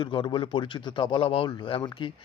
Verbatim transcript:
ঘর বলে পরিচিত তা বলা বাহুল্য। এমনকি